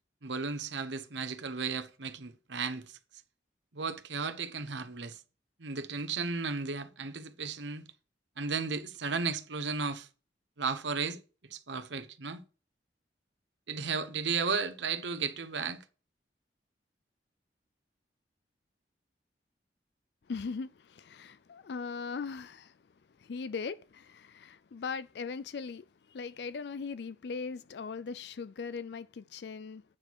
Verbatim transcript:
Balloons have this magical way of making pranks both chaotic and harmless. The tension and the anticipation, and then the sudden explosion of laughter is it's perfect. You know. Did he have, did he ever try to get you back? uh, he did, but eventually, like, I don't know, he replaced all the sugar in my kitchen.